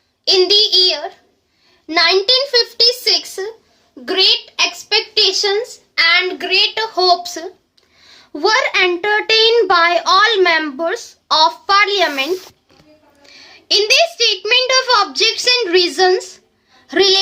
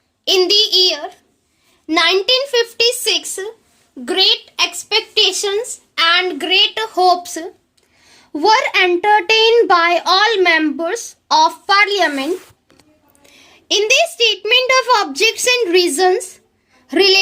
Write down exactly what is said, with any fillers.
In the year nineteen fifty-six, great expectations and great hopes were entertained by all members of Parliament. In their statement of objects and reasons related